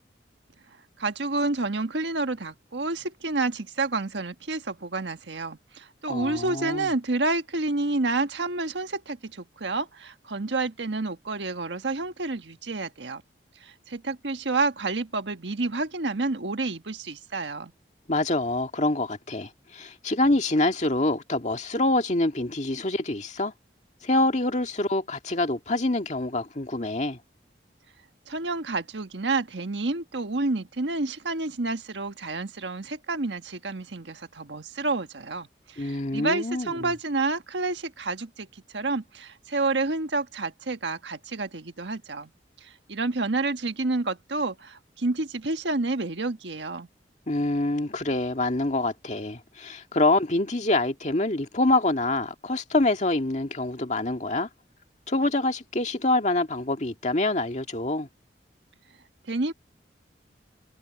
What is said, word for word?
가죽은 전용 클리너로 닦고 습기나 직사광선을 피해서 보관하세요. 또 울 어, 소재는 드라이 클리닝이나 찬물 손세탁기 좋고요. 건조할 때는 옷걸이에 걸어서 형태를 유지해야 돼요. 세탁 표시와 관리법을 미리 확인하면 오래 입을 수 있어요. 맞아. 그런 것 같아. 시간이 지날수록 더 멋스러워지는 빈티지 소재도 있어? 세월이 흐를수록 가치가 높아지는 경우가 궁금해. 천연 가죽이나 데님 또 울 니트는 시간이 지날수록 자연스러운 색감이나 질감이 생겨서 더 멋스러워져요. 리바이스 음, 청바지나 클래식 가죽 재킷처럼 세월의 흔적 자체가 가치가 되기도 하죠. 이런 변화를 즐기는 것도 빈티지 패션의 매력이에요. 음, 그래. 맞는 것 같아. 그럼 빈티지 아이템을 리폼하거나 커스텀해서 입는 경우도 많은 거야? 초보자가 쉽게 시도할 만한 방법이 있다면 알려줘. 데님